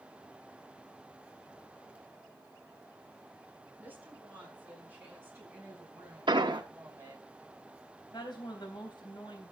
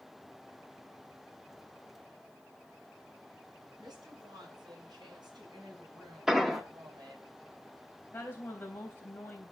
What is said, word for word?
Mister Watson chose to enter the room for a moment. That is one of the most annoying